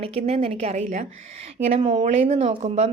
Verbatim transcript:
കാണിക്കുന്നതെന്ന് എനിക്കറിയില്ല. ഇങ്ങനെ മുകളിൽ നിന്ന് നോക്കുമ്പം